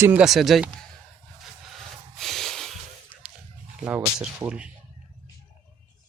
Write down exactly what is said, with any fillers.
সিম গাছে যাই, লাউ গাছের ফুল।